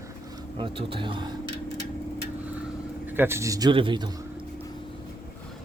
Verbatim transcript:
Ale tutaj o. Ciekawe, czy gdzieś dziury wyjdą.